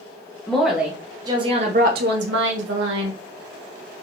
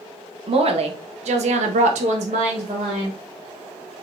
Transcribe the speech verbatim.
Morley, Josiana brought to one's mind the line,